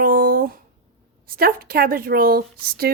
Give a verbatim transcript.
roll, stuffed cabbage roll, stew.